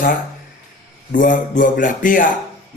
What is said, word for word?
dua dua belah pihak